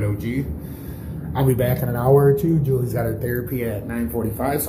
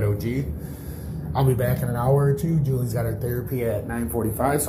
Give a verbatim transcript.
O G. I'll be back in an hour or two. Julie's got her therapy at nine forty-five. So